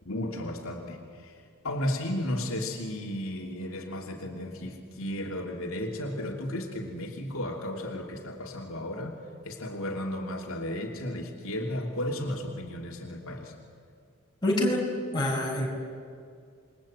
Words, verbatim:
Mucho, bastante. Aún así, no sé si eres más de tendencia izquierda o de derecha, pero ¿tú crees que en México, a causa de lo que está pasando ahora, está gobernando más la derecha, la izquierda? ¿Cuáles son las opiniones en el país? ahorita, ah,